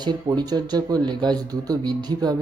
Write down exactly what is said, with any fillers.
গাছের পরিচর্যা করলে গাছ দ্রুত বৃদ্ধি পাবে